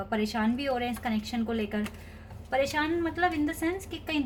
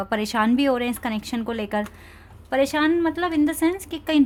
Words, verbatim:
परेशान भी हो रहे हैं इस कनेक्शन को लेकर। परेशान मतलब इन द सेंस कि कहीं